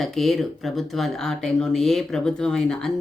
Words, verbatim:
care ప్రభుత్వాలు ఆ టైంలోనే ఏ ప్రభుత్వం అయినా అన్ని